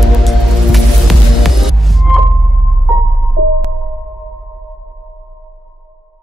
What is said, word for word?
(no speech)